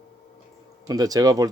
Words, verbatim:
근데 제가 볼